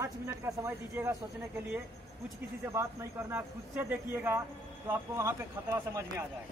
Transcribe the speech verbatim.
पाँच मिनट का समय दीजिएगा सोचने के लिए। कुछ किसी से बात नहीं करना, खुद से देखिएगा तो आपको वहाँ पे खतरा समझ में आ जाएगा।